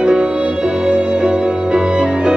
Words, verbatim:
(no speech)